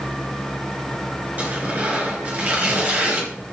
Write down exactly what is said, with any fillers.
(no speech)